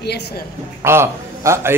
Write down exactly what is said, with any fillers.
Yes, sir. Ah, ah,